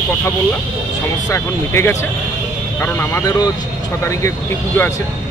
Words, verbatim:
কথা বললাম, সমস্যা এখন মিটে গেছে, কারণ আমাদেরও ছ তারিখে খুঁটি পুজো আছে।